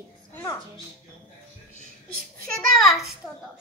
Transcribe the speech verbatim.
No. I sprzedałaś to dość.